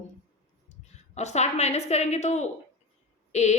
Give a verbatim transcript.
और साठ माइनस करेंगे तो एक